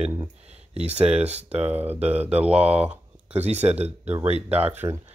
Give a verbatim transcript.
and he says the the the law, because he said the the rape doctrine